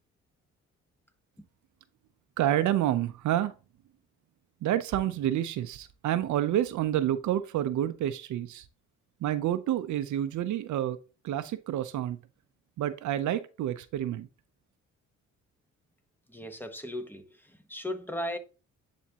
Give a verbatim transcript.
Cardamom, huh? That sounds delicious. I'm always on the lookout for good pastries. My go to is usually a classic croissant, but I like to experiment. Yes, absolutely. Should try.